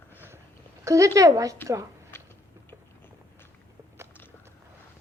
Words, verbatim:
그게 제일 맛있죠.